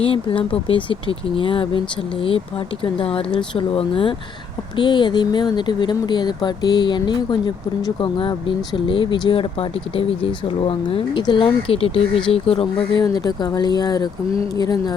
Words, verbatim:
ஏன் இப்படிலாம் இப்போ பேசிகிட்ருக்கீங்க அப்படின்னு சொல்லி பாட்டிக்கு வந்து ஆறுதல் சொல்லுவாங்க. அப்படியே எதையுமே வந்துட்டு விட முடியாது பாட்டி, என்னையும் கொஞ்சம் புரிஞ்சுக்கோங்க அப்படின்னு சொல்லி விஜயோட பாட்டிக்கிட்டே விஜய் சொல்லுவாங்க. இதெல்லாம் கேட்டுட்டு விஜய்க்கு ரொம்பவே வந்துட்டு கவலையாக இருக்கும். இருந்தாலும்